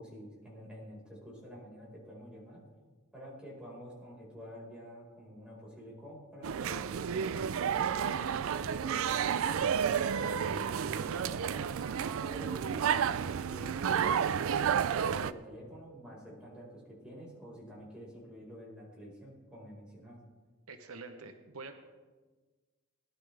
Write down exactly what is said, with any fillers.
si en, en el transcurso de la mañana te podemos llamar para que podamos conjetuar ya como una posible compra. El teléfono más el plan de datos que tienes, o si también quieres incluirlo en la televisión, como me mencionabas. Excelente. Voy a